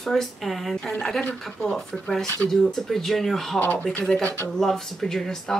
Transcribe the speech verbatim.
first, and and I got a couple of requests to do Super Junior haul because I got a lot of Super Junior stuff.